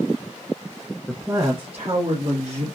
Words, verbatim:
The plants towered luxuriantly